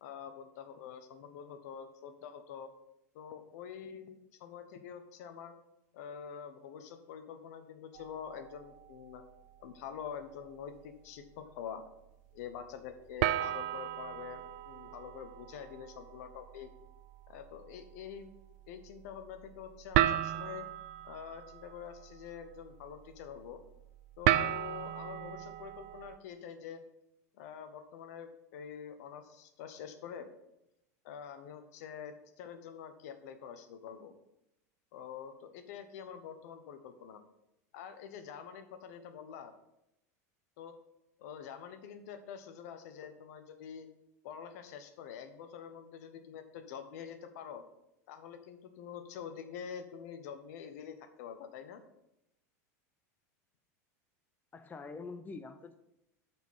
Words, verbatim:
আহ বলতে হ- আহ, সম্মানবোধ হতো, শ্রদ্ধা হতো। তো ওই সময় থেকে হচ্ছে আমার আহ ভবিষ্যৎ পরিকল্পনা কিন্তু ছিল একজন উম, ভালো একজন নৈতিক শিক্ষক হওয়া, যে বাচ্চাদেরকে ভালো করে পড়াবে, উম, ভালো করে বুঝাই দিবে সবগুলো টপিক। তো এই এই এই চিন্তা ভাবনা থেকে হচ্ছে আমি সবসময় আহ, চিন্তা করে আসছি যে একজন ভালো টিচার হব। তো আমার ভবিষ্যৎ পরিকল্পনা আর কি এটাই যে আহ, বর্তমানে এই অনার্সটা শেষ করে আহ, আমি হচ্ছে টিচারের জন্য আর কি অ্যাপ্লাই করা শুরু করব। ও, তো এটাই আর কি আমার বর্তমান পরিকল্পনা। আর এই যে জার্মানির কথা যেটা বললা, তো ও, জার্মানিতে কিন্তু একটা সুযোগ আছে যে তোমার যদি পড়ালেখা শেষ করে এক বছরের মধ্যে যদি তুমি একটা জব নিয়ে যেতে পারো, তাহলে কিন্তু তুমি হচ্ছে ওদিকে তুমি জব নিয়ে ইজিলি থাকতে পারবা, তাই না? আচ্ছা, এমন কি? আমি তো